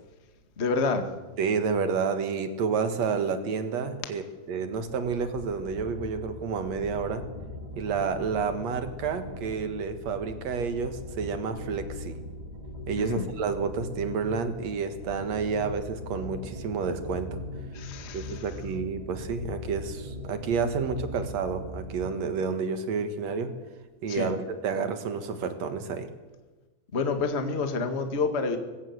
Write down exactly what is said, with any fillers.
De verdad. Sí, de verdad. Y tú vas a la tienda, eh, eh, no está muy lejos de donde yo vivo, yo creo como a media hora. Y la, la marca que le fabrica a ellos se llama Flexi. Ellos hacen Ujú. las botas Timberland y están ahí a veces con muchísimo descuento. Entonces aquí, pues sí, aquí es, aquí hacen mucho calzado, aquí donde, de donde yo soy originario, y a veces Sí. te agarras unos ofertones ahí. Bueno, pues amigos, será motivo para